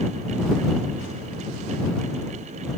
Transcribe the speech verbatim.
(no speech)